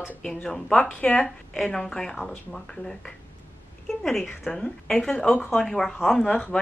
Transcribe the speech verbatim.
in zo'n bakje. En dan kan je alles makkelijk inrichten. En ik vind het ook gewoon heel erg handig